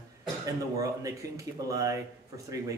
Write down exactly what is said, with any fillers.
in the world, and they couldn't keep a lie for three weeks.